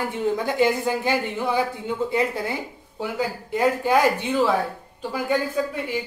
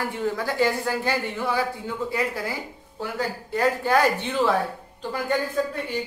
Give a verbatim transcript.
zero, मतलब ऐसी संख्याएं दी हो, अगर तीनों को ऐड करें उनका ऐड क्या है जीरो आए, तो अपन क्या लिख सकते हैं, एक